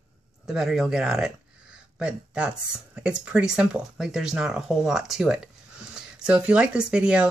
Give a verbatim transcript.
the better you'll get at it. But that's, it's pretty simple. Like there's not a whole lot to it. So if you like this video,